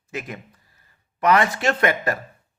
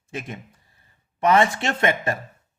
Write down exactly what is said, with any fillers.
देखिए पांच के फैक्टर